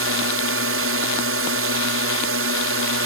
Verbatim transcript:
(no speech)